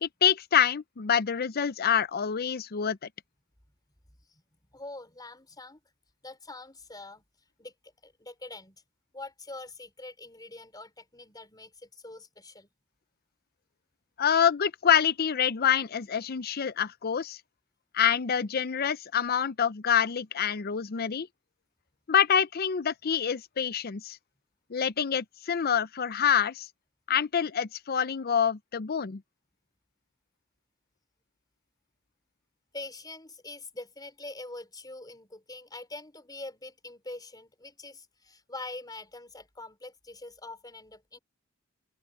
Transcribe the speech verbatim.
It takes time, but the results are always worth it. Oh, lamb chunk? That sounds uh, dec- decadent. What's your secret ingredient or technique that makes it so special? A good quality red wine is essential, of course, and a generous amount of garlic and rosemary. But I think the key is patience, letting it simmer for hours until it's falling off the bone. Patience is definitely a virtue in cooking. I tend to be a bit impatient, which is why my attempts at complex dishes often end up in.